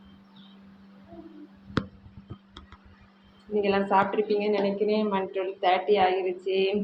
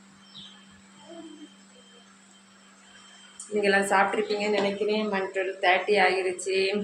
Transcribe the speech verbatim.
நீங்களாம் சாப்பிட்ருப்பீங்கன்னு நினைக்கிறேன். மணி twelve thirty ஆகிருச்சு.